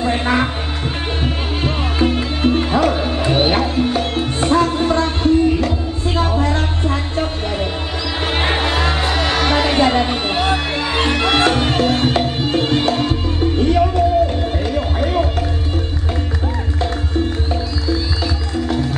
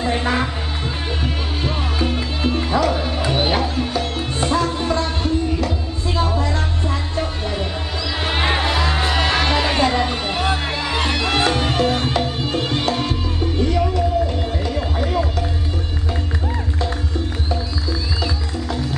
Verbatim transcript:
penak. Oh, ya. Sang Prabu singa barang jancuk ya. Mana jalan ini? Iyo, ayo, ayo.